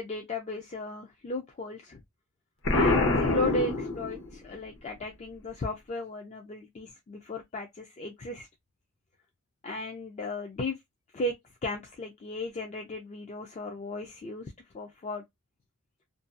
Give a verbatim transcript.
database uh, loopholes and zero-day exploits uh, like attacking the software vulnerabilities before patches exist, and uh, deep fake scams like A I generated videos or voice used for fraud.